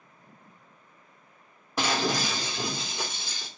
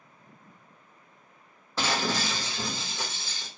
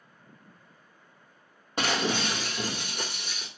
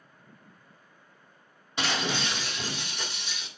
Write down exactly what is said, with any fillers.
(no speech)